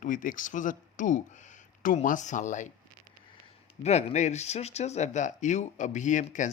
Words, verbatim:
with exposure to too much sunlight. Drug researchers at the U V M Cancer